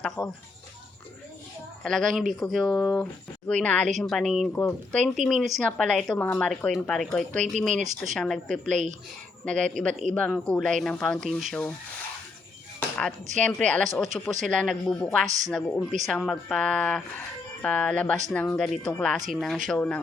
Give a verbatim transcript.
ako. Talagang hindi ko, ko inaalis yung paningin ko. twenty minutes nga pala ito mga Maricoy and Paricoy. twenty minutes to siyang nagpe-play na iba't ibang kulay ng fountain show. At siyempre alas otso po sila nagbubukas, nag-uumpisang magpa palabas ng ganitong klase ng show ng